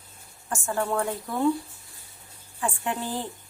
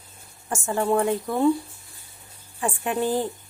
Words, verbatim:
আসসালামু আলাইকুম। আজকে আমি